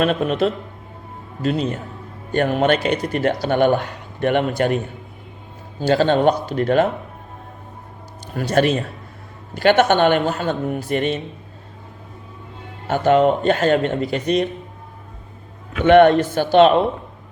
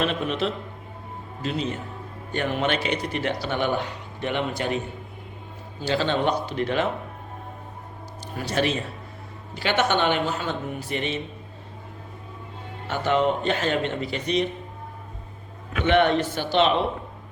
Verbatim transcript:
Mana penuntut dunia yang mereka itu tidak kenal lelah dalam mencarinya, enggak kenal waktu di dalam mencarinya. Dikatakan oleh Muhammad bin Sirin atau Yahya bin Abi Katsir, la yustata'u